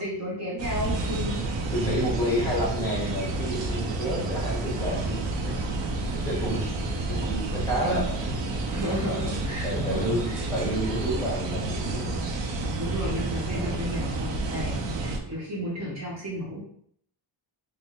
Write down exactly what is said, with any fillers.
dịch tốn kém nhau. Tôi thấy một ly hai mươi lăm ngàn là cái gì rất là hạnh phúc và cái cùng cái cá đó tại tự tại tự và từ khi muốn thưởng cho học sinh mà